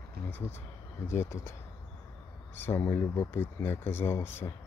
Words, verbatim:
А тут, где тут самый любопытный оказался?